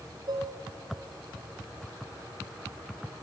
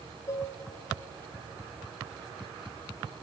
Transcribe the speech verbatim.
(no speech)